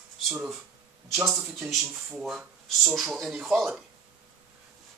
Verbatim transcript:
sort of justification for social inequality.